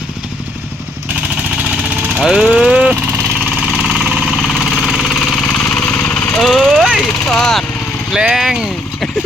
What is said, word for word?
เออเอ้ยสอดแรง